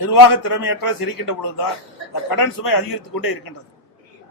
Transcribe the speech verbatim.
நிர்வாக திறமையற்ற சிரிக்கின்ற பொழுதுதான் கடன் சுமை அதிகரித்துக் கொண்டே இருக்கின்றது.